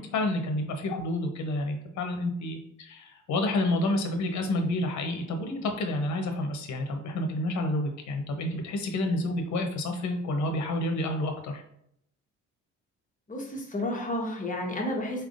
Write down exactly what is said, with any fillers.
فعلًا إن كان يبقى في حدود وكده يعني أنتِ فعلًا أنتِ واضح إن الموضوع مسبب لِك أزمة كبيرة حقيقي. طب قولي لي طب كده يعني أنا عايز أفهم بس يعني طب إحنا ما اتكلمناش على زوجِك، يعني طب أنتِ بتحسي كده إن زوجِك واقف في صفِّك والّا هو بيحاول يرضي أهله أكتر؟ بُص الصراحة يعني أنا باحس